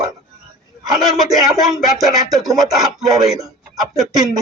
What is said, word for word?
হানার মধ্যে এমন ব্যথা রাতে ঘুমাতে হাত লড়েই না। আপনি তিন